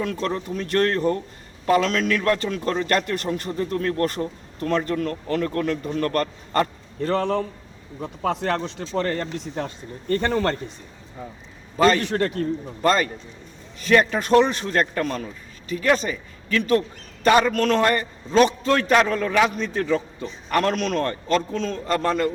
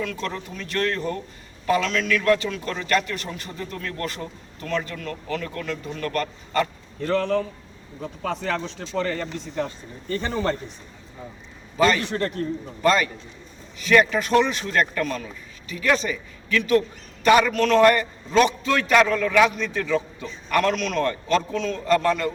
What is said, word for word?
করো, তুমি জয়ী হও, পার্লামেন্ট নির্বাচন করো, জাতীয় সংসদে তুমি বসো, তোমার জন্য অনেক অনেক ধন্যবাদ। আর হিরো আলম গত পাঁচই আগস্টের পরে এফডিসিতে আসছিল, এখানেও মার খেয়েছে ভাই। বিষয়টা কি ভাই, সে একটা সরল সোজা একটা মানুষ, ঠিক আছে, কিন্তু তার মনে হয় রক্তই তার হলো রাজনীতির রক্ত, আমার মনে হয় ওর কোনো মানে